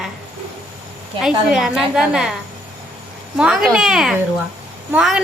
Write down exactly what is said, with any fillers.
ஐஸ்வர்யா நான் தானே மோகனே மோகனே